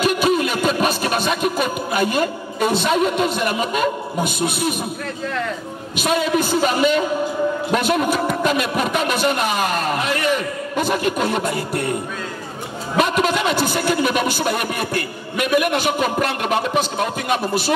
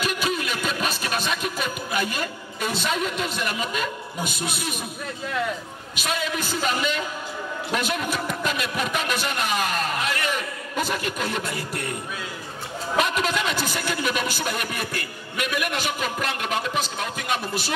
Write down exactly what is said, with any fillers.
Kitu il était parce que dans qui kotonaye et ça y est tous la maman mon souci. Ça y est ici dans le bonjour nous captons mais pourtant bonjour na bonjour qui koye baité. Batu bazama tu sais que nous ba musu ba yebité mais belé na zo comprendre ba parce que ba otinga musu